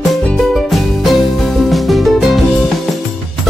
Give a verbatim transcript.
(no speech)